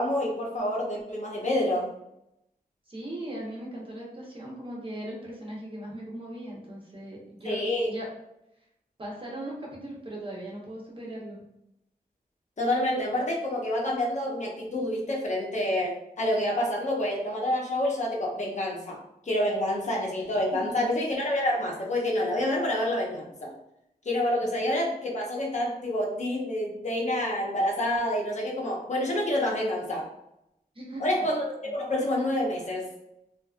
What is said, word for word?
Muy, por favor, de Plumas de Pedro. Sí, a mí me encantó la actuación, como que era el personaje que más me conmovía, entonces yo Sí, ya pasaron los capítulos, pero todavía no puedo superarlo. totalmente. Aparte es como que va cambiando mi actitud, ¿viste? Frente a lo que va pasando, pues lo mataron a Joel, yo tipo, venganza. Quiero venganza, necesito venganza. Entonces dije, no la voy a ver más. Después dije, no, la voy a ver para ver la venganza. Quiero ver lo que sea. Y ahora que pasó que está, tipo, Ti- de- Dana embarazada y no sé qué, es como, bueno, yo no quiero más venganza. Ahora es cuando tenemos los próximos nueve meses.